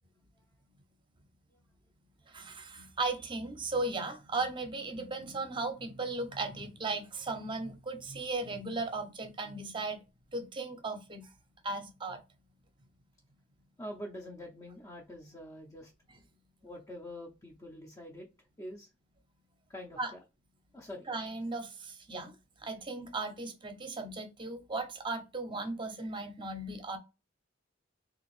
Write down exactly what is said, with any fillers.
I think so, yeah. Or maybe it depends on how people look at it. Like someone could see a regular object and decide to think of it as art. Uh, but doesn't that mean art is uh, just whatever people decide it is? Kind of, yeah. Uh, sorry. Kind of, yeah. I think art is pretty subjective. What's art to one person might not be art.